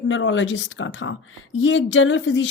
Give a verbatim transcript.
Neurologist का था। ये एक जनरल फिजिशियन